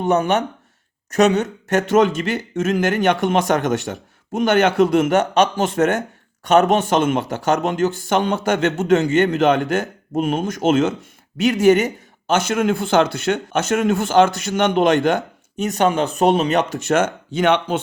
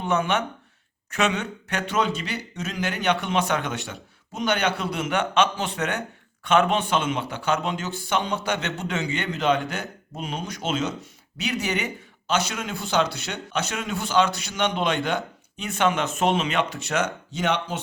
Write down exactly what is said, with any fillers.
kullanılan kömür, petrol gibi ürünlerin yakılması arkadaşlar. Bunlar yakıldığında atmosfere karbon salınmakta, karbondioksit salınmakta ve bu döngüye müdahalede bulunulmuş oluyor. Bir diğeri aşırı nüfus artışı. Aşırı nüfus artışından dolayı da insanlar solunum yaptıkça yine atmosfer